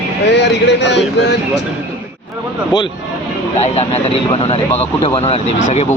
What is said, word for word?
बोल काय सांगणार रील बनवणार आहे बघा कुठे बनवणार ते सगळे